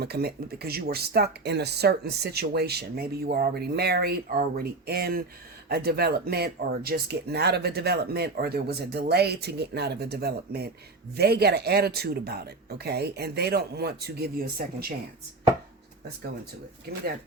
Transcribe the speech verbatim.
a commitment because you were stuck in a certain situation. Maybe you were already married, already in a development, or just getting out of a development, or there was a delay to getting out of a development. They got an attitude about it, okay? And they don't want to give you a second chance. Let's go into it. Give me that